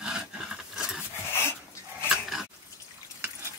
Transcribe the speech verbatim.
(no speech)